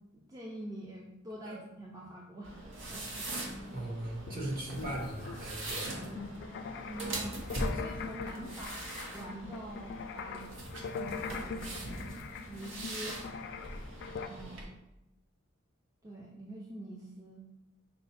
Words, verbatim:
建议你多待几天吧，法国。嗯，就是去巴黎。嗯，所以从南法玩到尼斯，对，你可以去尼斯，